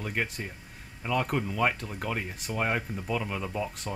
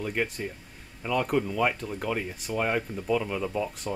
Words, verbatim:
it gets here. And I couldn't wait till it got here, so I opened the bottom of the box. So